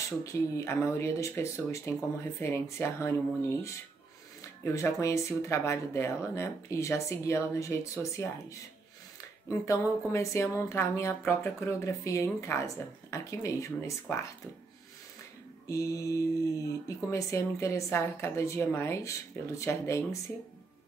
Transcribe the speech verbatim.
Acho que a maioria das pessoas tem como referência a Rânio Muniz. Eu já conheci o trabalho dela, né? E já segui ela nas redes sociais. Então eu comecei a montar a minha própria coreografia em casa, aqui mesmo, nesse quarto. E, e comecei a me interessar cada dia mais pelo chair dance.